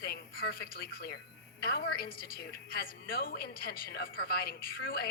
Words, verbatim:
Thing perfectly clear. Our institute has no intention of providing true A I